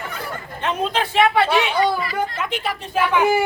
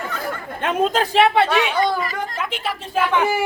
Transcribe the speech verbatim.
Yang muter siapa, Ji? Kaki-kaki siapa?